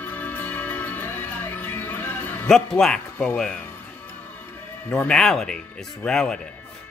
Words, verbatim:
The Black Balloon. Normality is relative.